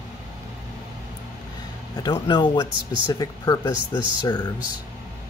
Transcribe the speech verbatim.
I don't know what specific purpose this serves.